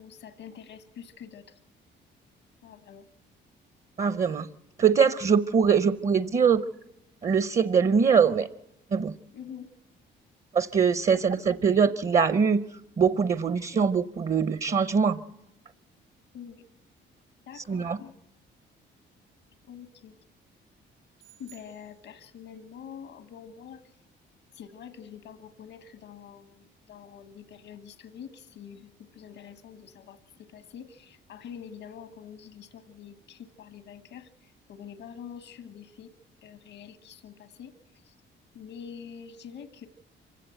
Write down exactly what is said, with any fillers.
Ou ça t'intéresse plus que d'autres? Pas vraiment. Pas vraiment. Peut-être que je pourrais, je pourrais dire le siècle des Lumières, mais, mais bon. Mhm. Parce que c'est c'est dans cette période qu'il y a eu beaucoup d'évolution, beaucoup de, de changements. Mhm. D'accord. Sinon, Ok. Ben, personnellement, bon, moi, c'est vrai que je ne vais pas me reconnaître dans, dans les périodes historiques. C'est juste plus intéressant de savoir ce qui s'est passé. Après, bien évidemment, comme on dit, l'histoire elle est écrite par les vainqueurs. Donc, on n'est pas vraiment sûr des faits euh, réels qui sont passés. Mais je dirais que